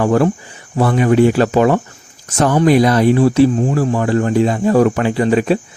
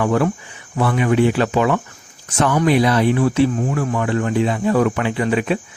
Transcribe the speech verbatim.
வரும். வாங்க வீடியோக்குள்ள போகலாம். சாமியில் ஐநூற்றி மூணு மாடல் வண்டி தாங்க ஒரு பணிக்கு வந்திருக்கு.